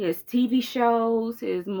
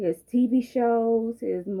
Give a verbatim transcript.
his T V shows, his